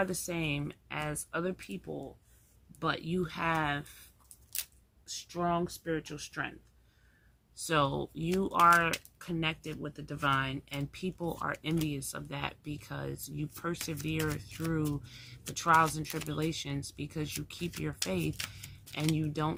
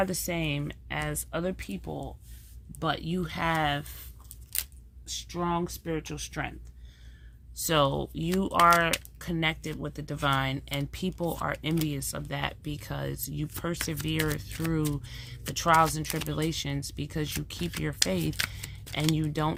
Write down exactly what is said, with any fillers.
the same as other people, but you have strong spiritual strength. So you are connected with the divine, and people are envious of that because you persevere through the trials and tribulations, because you keep your faith and you don't